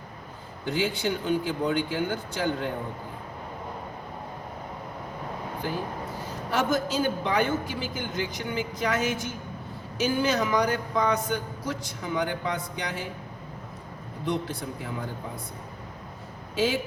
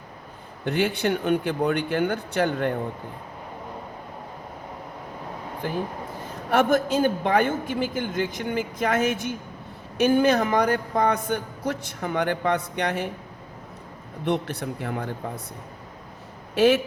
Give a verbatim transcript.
Reaction उनके body के अंदर चल रहे होते हैं। सही। अब इन बायोकेमिकल रिएक्शन में क्या है जी, इनमें हमारे पास कुछ हमारे पास क्या है, दो किस्म के हमारे पास है। एक